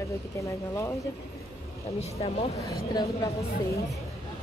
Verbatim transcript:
Vai ver o que tem mais na loja. A gente está mostrando para vocês